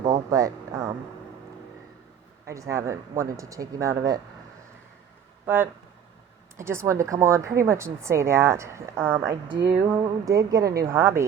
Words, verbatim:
but um, I just haven't wanted to take him out of it. But I just wanted to come on pretty much and say that. Um, I do did get a new hobby.